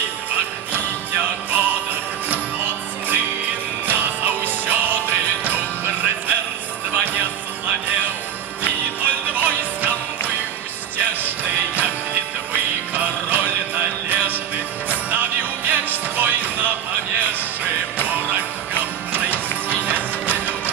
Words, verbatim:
(no speech)